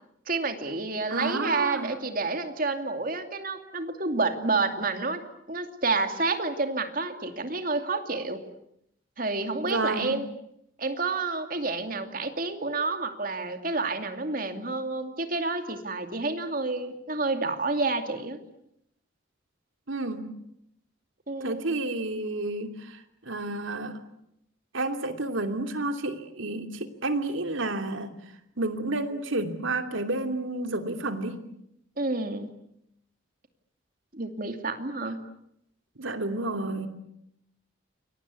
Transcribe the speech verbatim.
Khi mà chị lấy ra để chị À, để lên trên mũi á, cái nó nó cứ bệt bệt mà nó nó chà sát lên trên mặt á, chị cảm thấy hơi khó chịu. Thì không biết là em vâng. em có cái dạng nào cải tiến của nó, hoặc là cái loại nào nó mềm hơn không, chứ cái đó chị xài chị thấy nó hơi nó hơi đỏ da chị á. Ừ. Thế thì Ừ. ờ, em sẽ tư vấn cho chị. Chị em nghĩ là mình cũng nên chuyển qua cái bên dược mỹ phẩm đi. Ừ. Dược mỹ phẩm hả? Dạ đúng rồi.